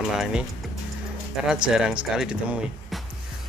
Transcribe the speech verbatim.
Nah ini karena jarang sekali ditemui.